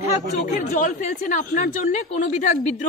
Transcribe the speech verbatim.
চোখের জল ফেলছেন আপনার জন্য কোনো বিধায়ক বিদ্রোহ